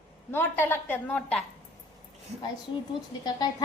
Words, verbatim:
नोटा लागतात नोटा. काय स्वीट उचली का काय